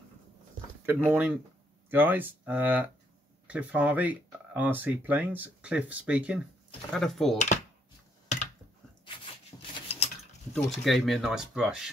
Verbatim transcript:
Good morning, guys. Uh, Cliff Harvey, R C Planes. Cliff speaking. Had a thought. My daughter gave me a nice brush.